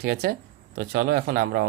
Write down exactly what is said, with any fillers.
ঠিক আছে, তো চলো এখন আমরা